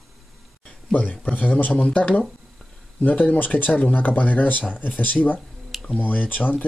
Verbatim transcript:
Vale, procedemos a montarlo. No tenemos que echarle una capa de grasa excesiva, como he hecho antes.